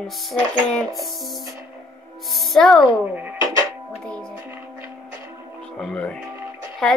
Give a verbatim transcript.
seconds. So, what day is it? Sunday.